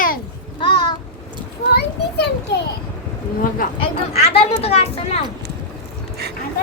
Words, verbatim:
একদম আদার মতো কাটছে না।